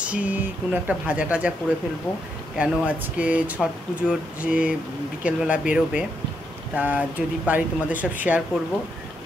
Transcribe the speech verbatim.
কোনো একটা ভাজা টাজা করে ফেলবো, কেন আজকে ছট পুজোর যে বিকেলবেলা বেরোবে, তা যদি পারি তোমাদের সব শেয়ার করব।